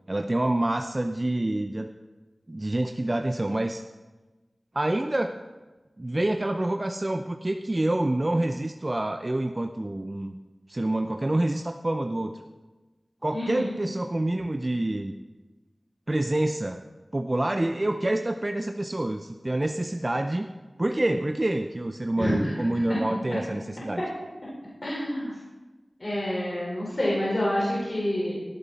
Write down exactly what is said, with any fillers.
Ela tem uma massa de, de, de gente que dá atenção, mas ainda vem aquela provocação, por que que eu não resisto a, eu enquanto um ser humano qualquer, não resisto à fama do outro? Qualquer pessoa com o mínimo de presença popular, eu quero estar perto dessa pessoa, eu tenho a necessidade. Por quê? Por quê que o ser humano comum e normal tem essa necessidade? É, não sei, mas eu acho que